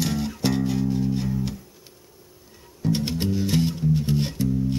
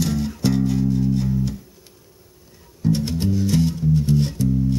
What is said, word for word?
(no speech)